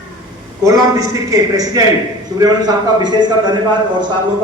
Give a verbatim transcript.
कोल्हाम district के president Subramaniam साहब का विशेषकर धन्यवाद और साथ